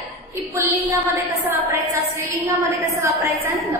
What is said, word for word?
की पुल्लिंगामध्ये कसं वापरायचं, स्त्रीलिंगामध्ये कसं वापरायचं आणि